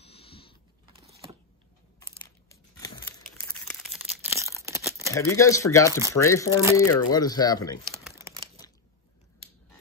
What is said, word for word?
Have you guys forgot to pray for me, or what is happening?